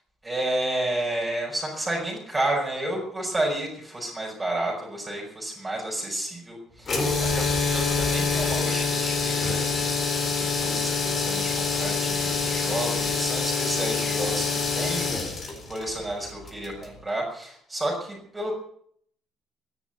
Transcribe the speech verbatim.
É, só que sai bem caro, né? Eu gostaria que fosse mais barato, eu gostaria que fosse mais acessível, até porque eu também tenho uma logística de coisas que eu gostaria de comprar de, de jogos, edições especiais de jogos que eu tenho, colecionáveis que eu queria comprar, só que pelo